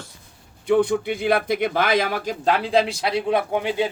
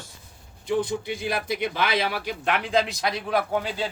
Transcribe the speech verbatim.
চৌষট্টি জেলা থেকে ভাই আমাকে দামি দামি শাড়িগুলো কমে দিয়ে